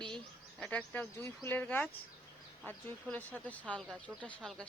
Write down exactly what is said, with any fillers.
এটা একটা জুঁই ফুলের গাছ আর জুঁই ফুলের সাথে শাল গাছ, ওটা শাল গাছ